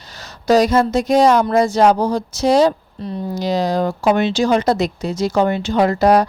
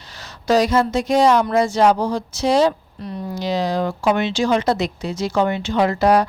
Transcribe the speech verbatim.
তো এখান থেকে আমরা যাব হচ্ছে কমিউনিটি হলটা দেখতে, যে কমিউনিটি হলটা